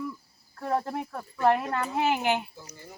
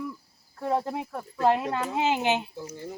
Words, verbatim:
คือเราจะไม่ปล่อยให้น้ำแห้งไง